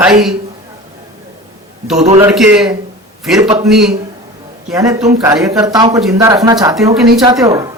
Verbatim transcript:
ताई, दो दो लड़के, फिर पत्नी, यानी तुम कार्यकर्ताओं को जिंदा रखना चाहते हो कि नहीं चाहते हो?